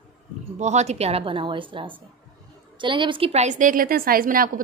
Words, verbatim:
बहुत ही प्यारा बना हुआ इस तरह से। चलेंगे अब इसकी प्राइस देख लेते हैं। साइज़ मैंने आपको